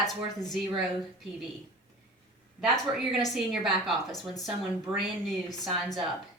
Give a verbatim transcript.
That's worth zero P V. That's what you're going to see in your back office when someone brand new signs up